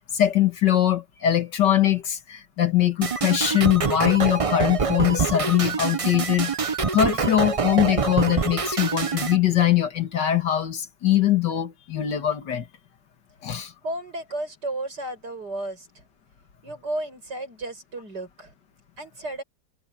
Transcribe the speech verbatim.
Second floor, electronics that make you question why your current phone is suddenly outdated. Third floor, home decor that makes you want to redesign your entire house even though you live on rent. Home decor stores are the worst. You go inside just to look, and suddenly